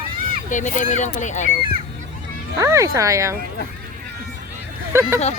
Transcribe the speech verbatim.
Kaya may tayo lang pala yung araw. Ay, sayang.